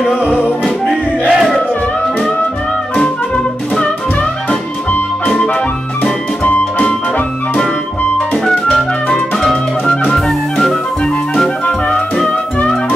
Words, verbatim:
(no speech)